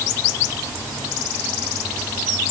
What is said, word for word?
(no speech)